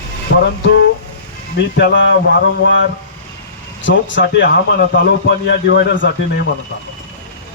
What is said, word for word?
परंतु मी त्याला वारंवार चौकसाठी हा म्हणत आलो, पण या डिवायडरसाठी नाही म्हणत आलो.